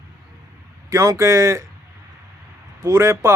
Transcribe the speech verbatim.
ਕਿਉਂਕਿ ਪੂਰੇ